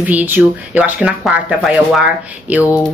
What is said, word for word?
vídeo, eu acho que na quarta vai ao ar. Eu